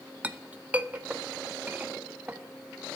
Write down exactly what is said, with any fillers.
(no speech)